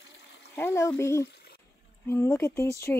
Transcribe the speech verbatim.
Hello, bee. I mean, look at these trees.